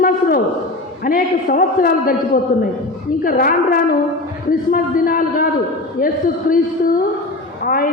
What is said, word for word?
అనేక సంవత్సరాలు గడిచిపోతున్నాయి. ఇంకా రాను రాను క్రిస్మస్ దినాలు కాదు, యేసుక్రీస్తు ఆయన